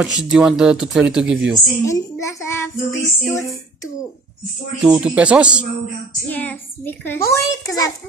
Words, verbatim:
much do you want the Tooth Fairy to give you? And plus I have two, two, two pesos? Yes, because, because I have